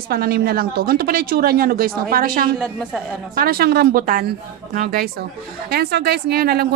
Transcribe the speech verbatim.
Pananim na lang to. Ganito pala itsura niya, no guys, no? Para siyang, para siyang rambutan, no guys, oh. Ayan, so guys, ngayon alam ko